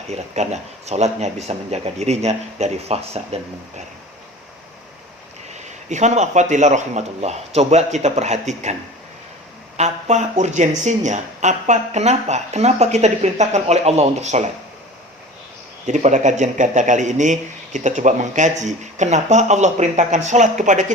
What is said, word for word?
akhirat, karena sholatnya bisa menjaga dirinya dari fahsya dan munkar. Ikhwan wa akhwatillah rahimatullah, coba kita perhatikan apa urgensinya, apa kenapa kenapa kita diperintahkan oleh Allah untuk sholat. Jadi pada kajian kita kali ini kita coba mengkaji kenapa Allah perintahkan sholat kepada kita.